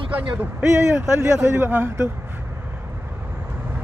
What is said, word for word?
Ikannya tuh. Iya iya, tadi lihat saya juga. Ah, tuh.